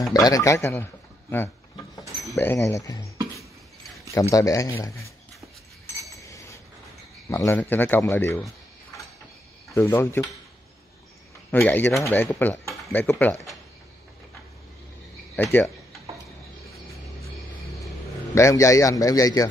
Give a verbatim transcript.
Bẻ lên cái coi nè, bẻ ngay là cái, cầm tay bẻ ngay là cái, mạnh lên cho nó cong lại đều, tương đối một chút, nó gãy cho đó, bẻ cúp lại, bẻ cúp lại, bẻ chưa, bẻ không dây anh, bẻ không dây chưa?